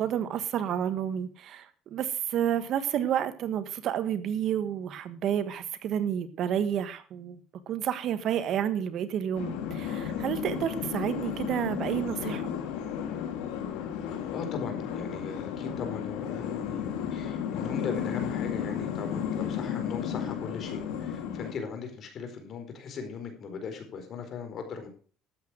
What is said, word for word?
ده مأثّر على نومي، بس في نفس الوقت أنا مبسوطة أوي بيه وحاباه، باحس كده إني باريّح وباكون صاحية فايقة يعني لبقية اليوم. هل تقدر تساعدني كده بأي نصيحة؟ آه طبعًا، يعني أكيد طبعًا هو يعني النوم ده من أهم حاجة يعني طبعًا لو صح النوم صح كل شيء، فأنتِ لو عندِك مشكلة في النوم بتحسّي إن يومِك ما بدأش كويس، وأنا فعلًا مقدّر